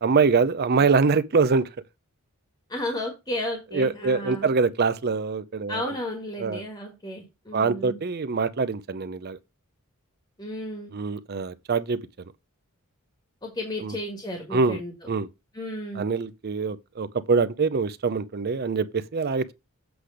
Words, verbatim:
అమ్మాయి గాదు. అమ్మాయిలందరికి క్లోజ్ ఉంటాడు. ఆహా! ఓకే. ఓకే. ఎ ఎ ఆ! ఉంటారు గదా! క్లాస్‌లో ఒకడు అట్లా. ఆ! అవునవునులెండి. ఓకే. హ్మ్. వానితోటి మాట్లాడించాను నేనిలాగ. హ్మ్. హ్మ్. ఆ! చాట్ జేపిచ్చాను. ఓకే. మీరు హ్మ్. చేయించారు మీ హ్మ్. ఫ్రెండ్‌తో. హ్మ్. హ్మ్. అనిల్‌కి ఒక్ ఒకప్పుడంటే నువ్వు ఇష్టం ఉంటుండే అని జెప్పేసి అలాగే